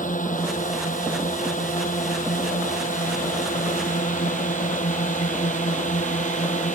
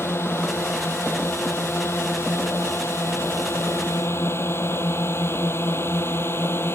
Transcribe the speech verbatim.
(no speech)